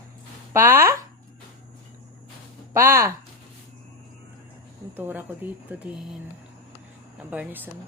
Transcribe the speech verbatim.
Pa? Pa? Ang tura ko dito din. Nabarnisan